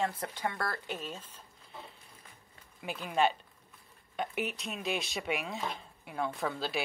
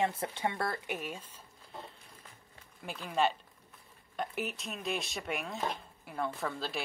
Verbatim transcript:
on September eighth, making that eighteen day shipping, you know, from the day